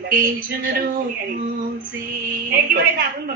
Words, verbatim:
केचन रूपोऽसि